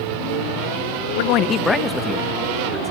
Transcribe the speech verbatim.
We're going to eat breakfast with you.